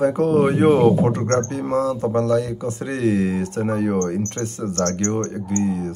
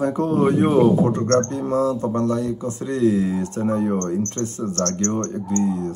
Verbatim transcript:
तपाईँको यो फोटोग्राफीमा तपाईलाई कसरी चाहिँ यो इन्ट्रेस्ट जाग्यो एक दुई